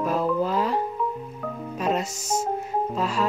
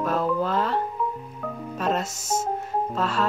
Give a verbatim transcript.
bahwa para paham